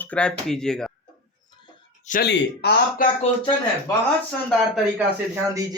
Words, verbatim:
Subscribe कीजिएगा। चलिए आपका क्वेश्चन है, बहुत शानदार तरीका से ध्यान दीजिए।